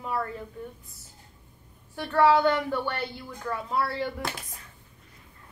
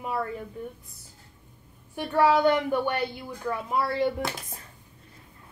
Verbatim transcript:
Mario boots. So draw them the way you would draw Mario boots.